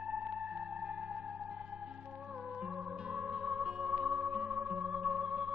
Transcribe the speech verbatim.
(no speech)